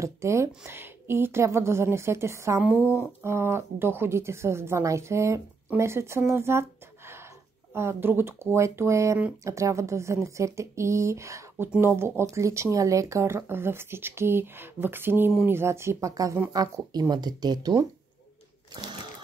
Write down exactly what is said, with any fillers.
спрете и трябва да занесете само а, доходите с дванайсет месеца назад. А, другото, което е, трябва да занесете и отново от личния лекар за всички ваксини и имунизации, пак казвам, ако има детето.